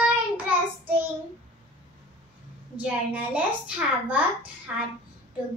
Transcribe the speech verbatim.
Interesting. Journalists have worked hard to